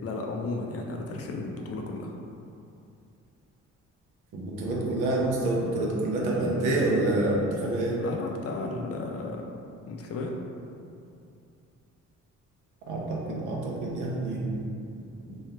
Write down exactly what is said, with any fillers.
لا لا عموما يعني على تاريخ البطولة كلها. البطولات كلها على مستوى البطولات كلها، طب أندية ولا منتخبات؟ لا لا بتاع المنتخبات. أعتقد أعتقد يعني